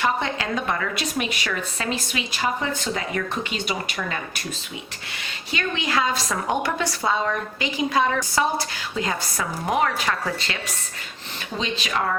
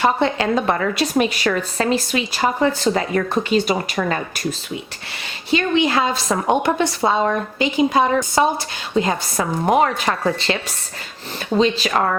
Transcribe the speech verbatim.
chocolate and the butter. Just make sure it's semi-sweet chocolate so that your cookies don't turn out too sweet. Here we have some all-purpose flour, baking powder, salt. We have some more chocolate chips, which are